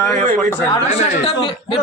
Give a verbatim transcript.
अडुसष्ट